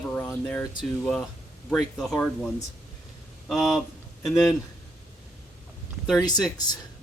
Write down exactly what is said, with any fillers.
on there to uh, break the hard ones. Uh, and then thirty-six